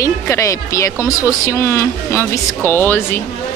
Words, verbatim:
Em crepe, é como se fosse um, uma viscose.